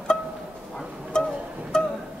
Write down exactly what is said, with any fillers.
(no speech)